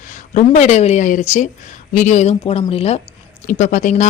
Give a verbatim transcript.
ரொம்ப இடைவெளி ஆயிருச்சு, வீடியோ எதுவும் போட முடியல. இப்போ பார்த்தீங்கன்னா